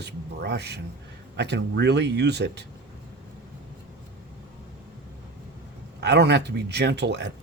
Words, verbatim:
this brush, and I can really use it. I don't have to be gentle at